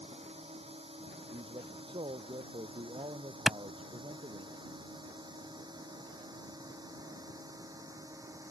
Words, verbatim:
These wretched souls, therefore, do all in their power to prevent the race.